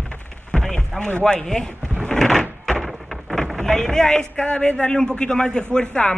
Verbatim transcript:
Ahí está, muy guay, ¿eh? La idea es cada vez darle un poquito más de fuerza a